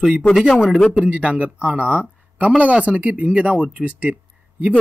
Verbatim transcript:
So இப்போதைக்கு அவங்க ரெண்டு பேர் பிரிஞ்சிட்டாங்க. ஆனால் கமலஹாசனுக்கு இங்கே தான் ஒரு ட்விஸ்ட்டு.